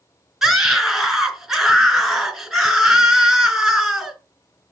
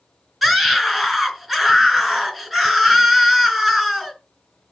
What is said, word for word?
(no speech)